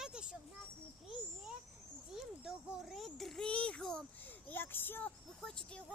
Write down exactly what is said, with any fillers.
Знаєте, що в нас в Дніпрі є дім догори Дригом. Якщо ви хочете його